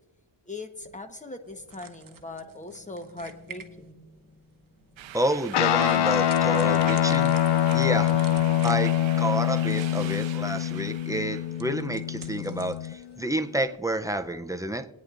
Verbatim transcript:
It's absolutely stunning, but also heartbreaking. Oh, the land of coral bleaching? Yeah, I caught a bit of it last week. It really makes you think about the impact we're having, doesn't it?